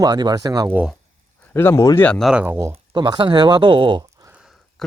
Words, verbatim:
많이 발생하고 일단 멀리 안 날아가고 또 막상 해봐도